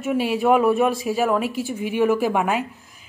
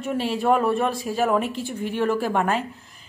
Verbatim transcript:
জন্য এ জল ও জল সে জল অনেক কিছু ভিডিও লোকে বানায়,